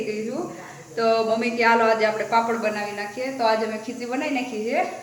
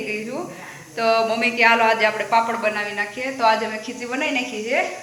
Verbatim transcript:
ગઈ છું તો મમ્મી કે હાલો આજે આપણે પાપડ બનાવી નાખીએ તો આજે અમે ખીચડી બનાવી નાખી છે